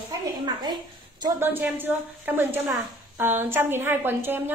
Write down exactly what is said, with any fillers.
Cách này em mặc ấy, chốt đơn cho em chưa? Comment cho em là uh, trăm nghìn hai quần cho em nhá.